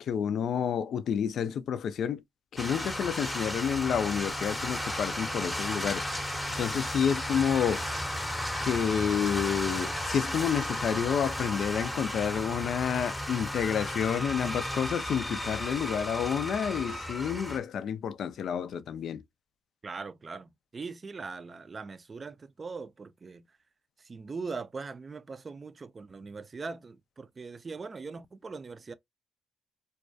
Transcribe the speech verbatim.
que uno utiliza en su profesión que nunca se las enseñaron en la universidad, sino que parecen por otros lugares. Entonces sí es como que sí es como necesario aprender a encontrar una integración en ambas cosas sin quitarle lugar a una y sin restarle importancia a la otra también. Claro, claro. Sí, sí, la, la, la mesura ante todo, porque sin duda, pues a mí me pasó mucho con la universidad, porque decía, bueno, yo no ocupo la universidad